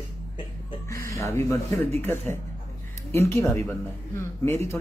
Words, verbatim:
भाभी बनने में दिक्कत है, इनकी भाभी बनना है, मेरी थोड़ी